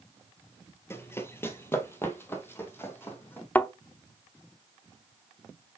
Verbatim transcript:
(no speech)